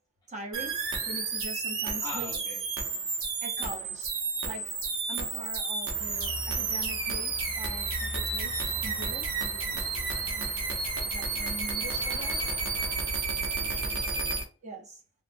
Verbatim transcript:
tiring for me to just sometimes ah, sleep okay. at college. Like I'm a part of the academic group of computation, computer, like English for that. Yes.